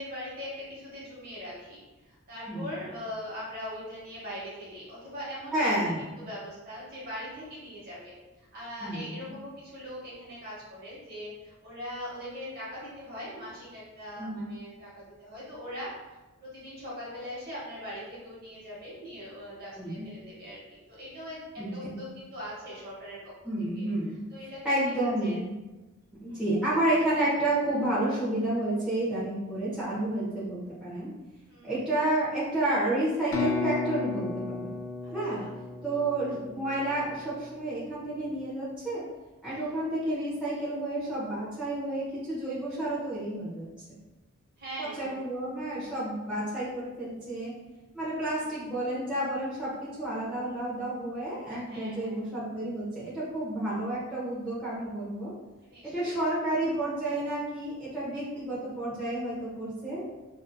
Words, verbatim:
বাড়িতে একটা কিছুতে জমিয়ে রাখি। হুম। তারপর আ আমরা ওইটা নিয়ে বাইরে ফেলি। অথবা এমনও হ্যাঁ। আছে কিন্তু ব্যবস্থা যে বাড়ি থেকে নিয়ে যাবে। আ এ হুম। এরকমও কিছু লোক এখানে কাজ করে যে ওরা ওদেরকে টাকা দিতে হয়। মাসিক একটা হুম। মানে টাকা দিতে হয়। তো ওরা প্রতিদিন সকালবেলা এসে আপনার বাড়ি থেকেও নিয়ে যাবে। নিয়ে অ হুম। ডাস্টবিনে ফেলে দেবে আরকি। তো এটাও এক একটা জি। উদ্যোগ কিন্তু আছে সরকারের পক্ষ হুম, থেকে। হুম। তো এটা খুবই একদমই। কাজের। জি, হুম। আমার এখানে একটা খুব ভালো সুবিধা হয়েছে ইদানিং করে চালু হয়েছে বলতে পারেন। হুম। এটা একটা রিসাইকেল ফ্যাক্টরি বলতে পারেন। হ্যাঁ? আচ্ছা। তো হুম। ময়লা সবসময় এখান থেকে নিয়ে যাচ্ছে। অ্যান্ড হুম। ওখান থেকে রিসাইকেল হয়ে সব বাছাই হয়ে কিছু জৈব সারও তৈরি হয়ে যাচ্ছে। হ্যাঁ, হ্যাঁ। পচাগুলো হ্যাঁ, সব বাছাই করে ফেলছে। মানে প্লাস্টিক বলেন, যা বলেন সবকিছু আলাদা, আলাদা হয়ে একটা হ্যাঁ, জৈব হ্যাঁ। সার তৈরি হচ্ছে। এটা খুব ভালো একটা উদ্যোগ আমি বলব। এটা নিশ্চয়ই। সরকারি পর্যায়ে নাকি এটা ব্যক্তিগত পর্যায়ে হয়তো করছে।